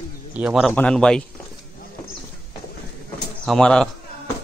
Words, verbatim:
ये हमारा बनन भाई, हमारा